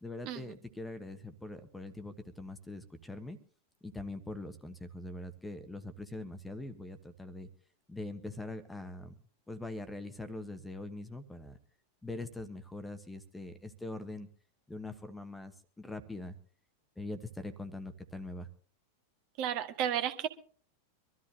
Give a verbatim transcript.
De verdad te Ujú. te quiero agradecer por por el tiempo que te tomaste de escucharme y también por los consejos. De verdad que los aprecio demasiado y voy a tratar de de empezar a a, pues vaya, a realizarlos desde hoy mismo para ver estas mejoras y este este orden de una forma más rápida. Pero ya te estaré contando qué tal me va. Claro, de veras que